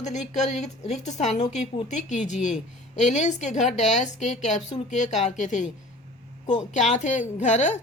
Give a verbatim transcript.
लिखकर रिक्त, रिक्त स्थानों की पूर्ति कीजिए। एलियंस के घर डैश के कैप्सूल के आकार के थे। को क्या थे घर?